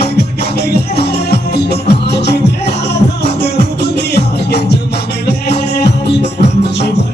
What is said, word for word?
(no speech)